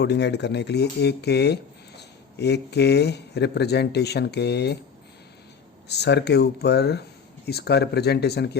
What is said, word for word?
coding add करने के लिए एक के एक के रिप्रेजेंटेशन के सर के ऊपर इसका रिप्रेजेंटेशन किया